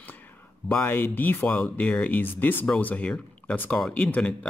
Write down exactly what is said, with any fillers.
By default, there is this browser here that's called Internet